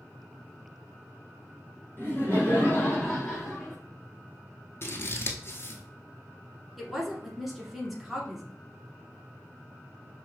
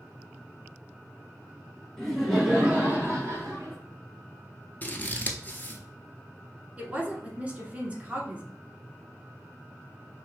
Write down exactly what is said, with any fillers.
It wasn't with Mister Finn's cognizance.